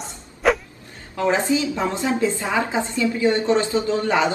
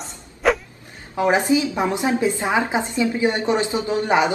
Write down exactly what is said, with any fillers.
Ahora sí, vamos a empezar. Casi siempre yo decoro estos dos lados.